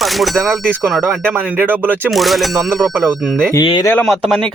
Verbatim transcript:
పదమూడు దినాలు తీసుకున్నాడు. అంటే మన ఇండియా డబ్బులు వచ్చి మూడు వేల ఎనిమిది వందల రూపాయలు అవుతుంది. ఈ ఏరియాలో మొత్తం అన్ని